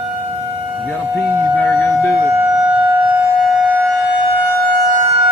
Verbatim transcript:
You gotta pee, you better go do it.